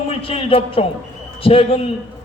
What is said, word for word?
물질 접종 최근